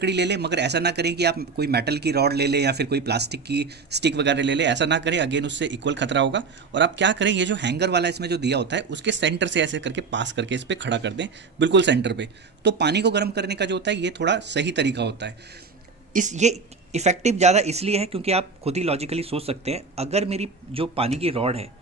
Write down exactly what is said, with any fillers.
लकड़ी ले लें, मगर ऐसा ना करें कि आप कोई मेटल की रॉड ले लें या फिर कोई प्लास्टिक की स्टिक वगैरह ले लें, ऐसा ना करें, अगेन उससे इक्वल खतरा होगा। और आप क्या करें, ये जो हैंगर वाला इसमें जो दिया होता है उसके सेंटर से ऐसे करके पास करके इस पर खड़ा कर दें, बिल्कुल सेंटर पे। तो पानी को गर्म करने का जो होता है ये थोड़ा सही तरीका होता है। इस ये इफेक्टिव ज़्यादा इसलिए है क्योंकि आप खुद ही लॉजिकली सोच सकते हैं, अगर मेरी जो पानी की रॉड है